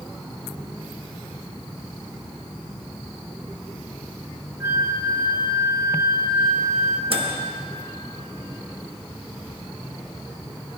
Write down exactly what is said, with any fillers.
(no speech)